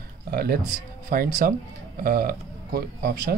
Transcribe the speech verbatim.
Uh, let's find some uh, options.